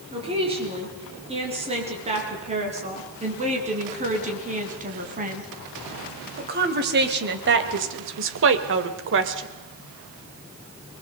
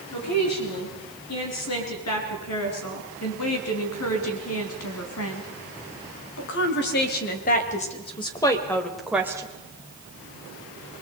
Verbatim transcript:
Occasionally, Anne slanted back her parasol and waved an encouraging hand to her friend. A conversation at that distance was quite out of the question.